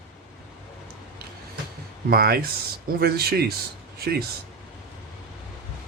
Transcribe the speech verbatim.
mais um vezes x. X.